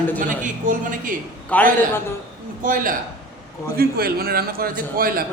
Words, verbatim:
মানে কি কোল মানে কি কারেন্টের মাধ্যমে কয়লা কুকিং কোয়েল মানে রান্না করার যে কয়লা